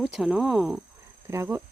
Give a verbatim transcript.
오천 원. 그리고